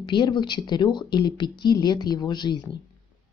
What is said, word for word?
первых четырех или пяти лет его жизни.